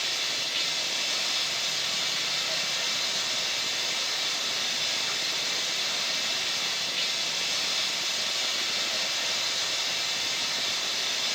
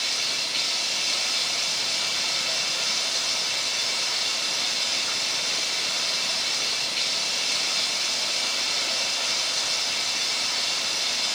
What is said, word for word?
(no speech)